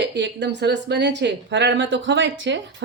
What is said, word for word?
એકદમ સરસ બને છે. ફરાળમાં તો ખવાય જ છે.